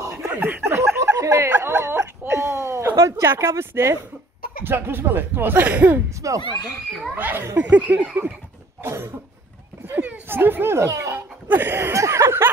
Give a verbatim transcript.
Okay, oh, oh. Oh, Jack, have a sniff. Jack, come smell it. Come on, smell it. Smell. Sniff it then.